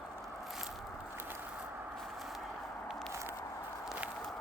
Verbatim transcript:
(no speech)